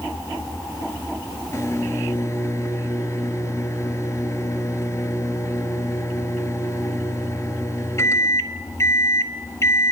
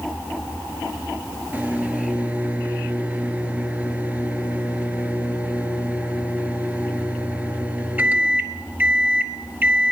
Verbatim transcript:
(no speech)